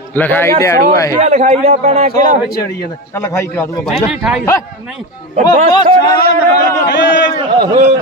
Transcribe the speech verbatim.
ਲਿਖਾਈ ਤੇ ਅੜੂ ਆ ਇਹ ਲਿਖਾਈ ਦਾ ਪੈਣਾ ਕਿਹੜਾ ਵਿੱਚ ਅੜੀ ਜਾਂਦਾ ਚੱਲ ਲਿਖਾਈ ਕਰਾ ਦੂਗਾ ਬਾਈ ਨਹੀਂ ਅਠਾਈ ਨਹੀਂ